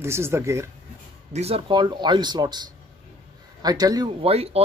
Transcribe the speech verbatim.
This is the gear. These are called oil slots. I tell you why